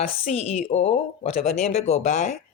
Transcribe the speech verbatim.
a C E O, whatever name they go by,